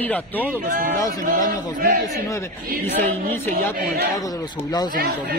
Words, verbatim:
a todos los jubilados en el año dos mil diecinueve y se inicie ya con el pago de los jubilados en el dos mil veinte.